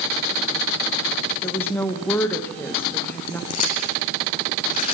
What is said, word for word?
There was no word of his that had nothing.